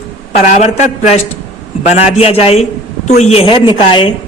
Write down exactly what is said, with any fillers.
परावर्तक पृष्ठ बना दिया जाए तो यह निकाय